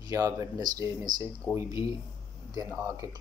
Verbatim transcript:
या वेडनेसडे में से कोई भी दिन आके